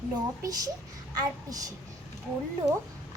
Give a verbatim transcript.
ন পিসি আর পিসি বলল